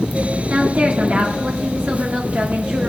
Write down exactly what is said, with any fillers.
Now, there is no doubt, once the silver milk jug and sugar